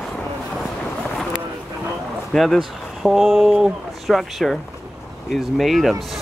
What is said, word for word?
Now this whole structure is made of